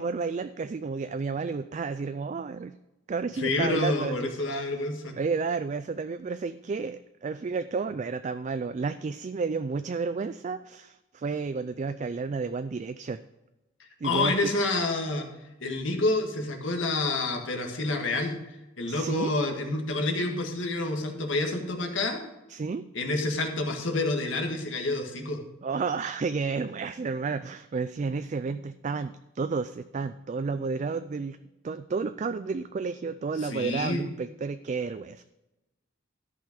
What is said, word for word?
por bailar casi como que a mi mamá le gustaba decir como, oh, cabrón chico. Sí, pero bailando, por eso da vergüenza. Oye, da vergüenza también, pero ¿sabes qué? Al fin y al cabo no era tan malo. La que sí me dio mucha vergüenza fue cuando teníamos que bailar una de One Direction. Oh, en esa... El Nico se sacó la... pero así la real. El loco... ¿Sí? En, ¿te acordás que hay un pasito que era un salto para allá, salto para acá? Sí. En ese salto pasó pero de largo y se cayó de hocico. Oh, qué vergüenza, hermano. Pues decía, en ese evento estaban todos, estaban todos los apoderados del... To, todos los cabros del colegio, todos los sí. apoderados, los inspectores, qué vergüenza.